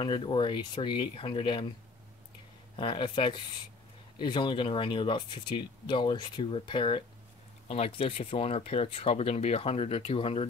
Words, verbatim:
hundred or a thirty-eight hundred M uh, F X is only going to run you about fifty dollars to repair it. Unlike this, if you want to repair it, it's probably going to be a hundred or two hundred.